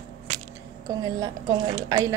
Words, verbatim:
con el, con el eyeliner